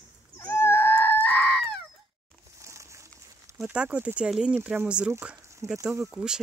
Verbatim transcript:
Вот так вот эти олени прямо из рук готовы кушать.